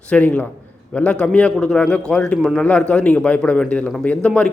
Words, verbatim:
சரிங்களா? விலை கம்மியாக கொடுக்குறாங்க, குவாலிட்டி நல்லா இருக்காது, நீங்கள் பயப்பட வேண்டியதில்லை. நம்ம எந்த மாதிரி